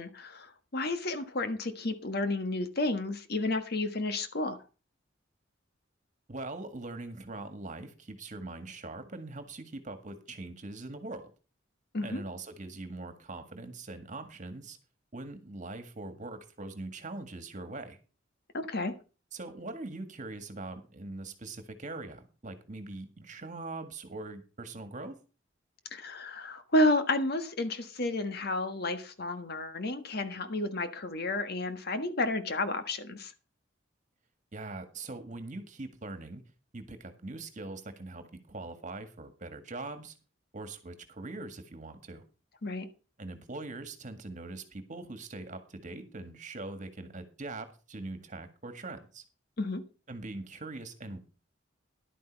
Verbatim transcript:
Why is it important to keep learning new things even after you finish school? Well, learning throughout life keeps your mind sharp and helps you keep up with changes in the world. And it Hmm. also gives you more confidence and options when life or work throws new challenges your way. Okay. So, what are you curious about in the specific area? Like maybe jobs or personal growth? Well, I'm most interested in how lifelong learning can help me with my career and finding better job options. Yeah, so when you keep learning, you pick up new skills that can help you qualify for better jobs or switch careers if you want to. Right. And employers tend to notice people who stay up to date and show they can adapt to new tech or trends. Hmm. And being curious and